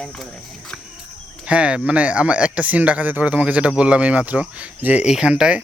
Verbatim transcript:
হ্যাঁ মানে আমার একটা সিন রাখা যেতে পারে তোমাকে যেটা বললাম এইমাত্র যে এইখানটায়